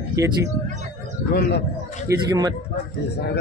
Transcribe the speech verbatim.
याची याची किंमत